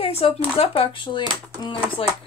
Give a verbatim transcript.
case opens up actually, and there's like